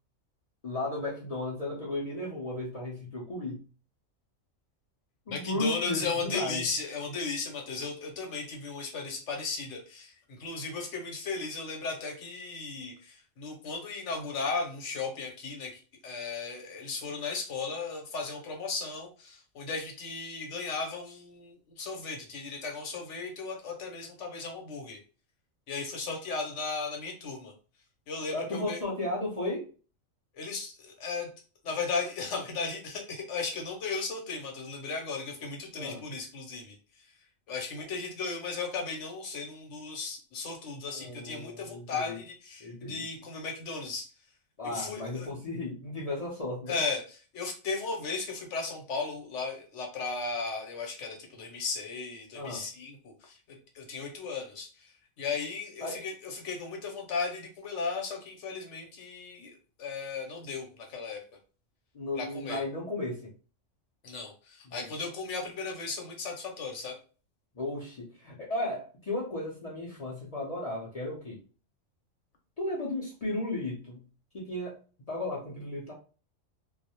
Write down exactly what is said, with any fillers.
Lá no McDonald's, ela pegou e me levou uma vez pra Recife, eu comi. McDonald's é Gostoso uma demais. delícia, é uma delícia, Matheus. Eu, eu também tive uma experiência parecida. Inclusive, eu fiquei muito feliz. Eu lembro até que no, quando inaugurar no shopping aqui, né, que, é, eles foram na escola fazer uma promoção onde a gente ganhava um, um sorvete, tinha direito a ganhar um sorvete ou, a- ou até mesmo talvez a um hambúrguer. E aí foi sorteado na, na minha turma. Eu A lembro que eu turma ganhei. sorteada foi? Eles, é, na verdade, na verdade, eu acho que eu não ganhei o sorteio, Matheus. Eu lembrei agora que eu fiquei muito triste Ah, por isso, inclusive. Eu acho que muita gente ganhou, mas eu acabei não sendo um dos sortudos, assim, porque eu tinha muita ah, vontade entendi. de, de Entendi. comer McDonald's. Eu Ah, fui, mas não fosse, não tive essa sorte, né? é, eu teve uma vez que eu fui pra São Paulo, lá, lá pra, eu acho que era tipo dois mil e seis, Ah, dois mil e cinco, eu, eu tinha oito anos. E aí eu aí, fiquei, eu fiquei com muita vontade de comer lá, só que infelizmente é, não deu naquela época pra não, aí comer. não comesse. Não. Aí quando eu comi a primeira vez foi muito satisfatório, sabe? Oxi. É, olha, tinha uma coisa assim na minha infância que eu adorava, que era o quê? Tu lembra de um pirulito que tinha. Tava lá com pirulito, tá?